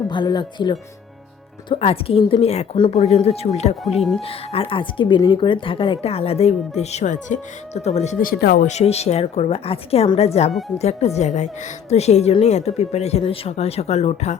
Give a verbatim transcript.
খুব ভালো লাগছিলো। তো আজকে কিন্তু আমি এখনও পর্যন্ত চুলটা খুলিনি, আর আজকে বেনুনি করে থাকার একটা আলাদাই উদ্দেশ্য আছে, তো তোমাদের সাথে সেটা অবশ্যই শেয়ার করবো। আজকে আমরা যাব কিন্তু একটা জায়গায়, তো সেই জন্যই এত প্রিপারেশানে সকাল সকাল ওঠা।